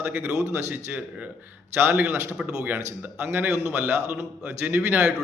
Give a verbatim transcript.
അതൊക്കെ ഗ്രോത്ത് നശിച്ച് ചാനലുകൾ നഷ്ടപ്പെട്ടു പോവുകയാണ് ചെയ്യുന്നത്. അങ്ങനെയൊന്നുമല്ല. അതൊന്നും ജെനുവിനായിട്ടുള്ള